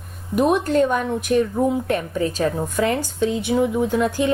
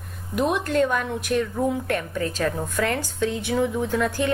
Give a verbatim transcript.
દૂધ લેવાનું છે રૂમ ટેમ્પરેચરનું. ફ્રેન્ડ્સ, ફ્રીજનું દૂધ નથી